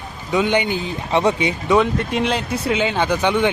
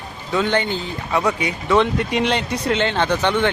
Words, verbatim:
दोन लाईन ही बघ दोन ते तीन लाईन तिसरी लाईन आता चालू झाली.